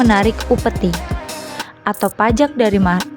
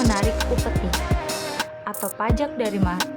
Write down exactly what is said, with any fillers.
menarik upeti atau pajak dari